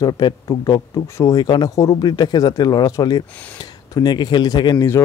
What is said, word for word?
পেটটোক ডগটোক so সেইকাৰণে সৰু breed ৰাখে যাতে ল'ৰা ছোৱালী ধুনীয়াকৈ খেলি থাকে নিজৰ